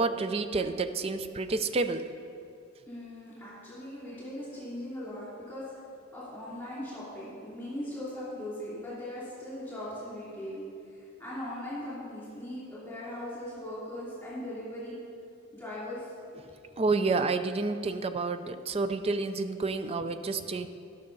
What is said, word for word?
What retail that seems pretty stable? Mm, actually, retail is changing a lot because of online shopping. Many stores are closing, but there are still jobs in retail. And online companies need warehouses, workers, and delivery drivers. Oh yeah, I didn't think about it. So retail isn't going away, just change.